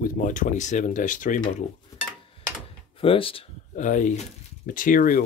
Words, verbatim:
with my twenty-seven dash three model. First, a material